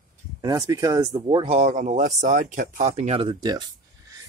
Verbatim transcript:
And that's because the Warthog on the left side kept popping out of the diff.